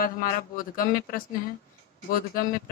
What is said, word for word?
बाद हमारा बोधगम्य प्रश्न है। बोधगम्य